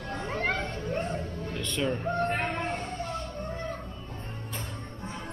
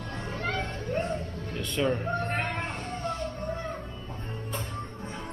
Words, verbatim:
Yes, sir.